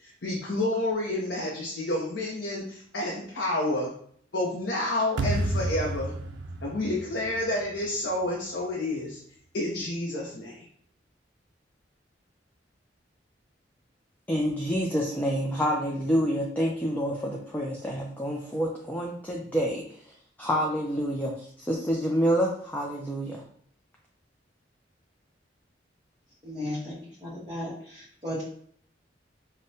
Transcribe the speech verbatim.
be glory and majesty, dominion and power, both now and forever. And we declare that it is so, and so it is, in Jesus' name. In Jesus' name, hallelujah. Thank you, Lord, for the prayers that have gone forth on today. Hallelujah. Sister Jamila, hallelujah. Amen. Thank you, Father God, for